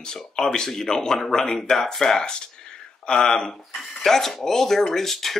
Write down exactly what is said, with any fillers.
So obviously you don't want it running that fast. Um, that's all there is to